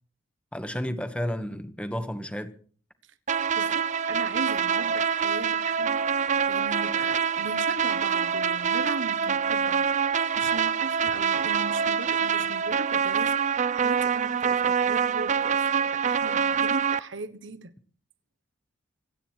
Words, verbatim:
علشان يبقى فعلا إضافة مش عيب. بالظبط، أنا عايزة إن نبدأ حياة مع حد يعني يبقى بنشجع بعض وندعم طموحات بعض، مش نوقفها أو يعني مش مجرد مش مجرد الجواز حياتي أنا بتقف أو حياتي هو بتقف، لأ إحنا بنبدأ حياة جديدة.